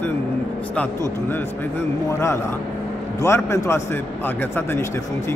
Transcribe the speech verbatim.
în statut, în respect în morala, doar pentru a se agăța de niște funcții